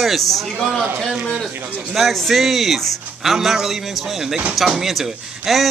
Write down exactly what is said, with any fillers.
You going on ten minutes. Maxis. I'm not really even explaining. They keep talking me into it. And